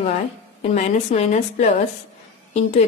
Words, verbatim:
y and minus minus plus into